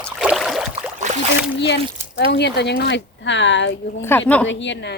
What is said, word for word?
ที่ไปโรงเรียนไปโรงเรียนตอนยังน้อยถ้าอยู่โรงเรียนไปเรียนนะ